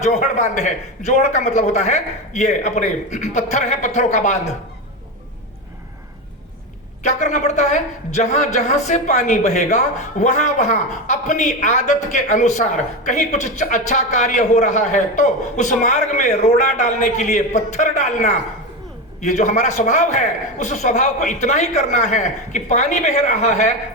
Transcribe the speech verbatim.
जोहड़ बांध है। जोहड़ का मतलब होता है ये अपने पत्थर है, पत्थरों का बांध। क्या करना पड़ता है? जहां जहां से पानी बहेगा वहां वहां अपनी आदत के अनुसार, कहीं कुछ अच्छा कार्य हो रहा है तो उस मार्ग में रोड़ा डालने के लिए पत्थर डालना, ये जो हमारा स्वभाव है उस स्वभाव को इतना ही करना है कि पानी बह रहा है